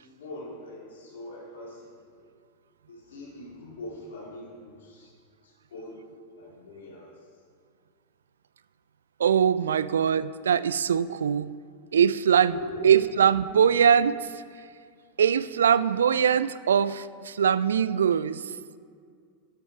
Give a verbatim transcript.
One, I saw, I fancied, they say a group of flamingos spotted flamboyance. Oh my god, that is so cool. A flag a flamboyant a flamboyant of flamingos.